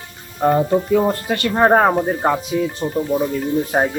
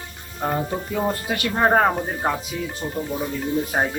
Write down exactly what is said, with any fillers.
তো প্রিয় মৎস্য চাষী ভাইরা, আমাদের কাছে ছোট বড় বিভিন্ন সাইজের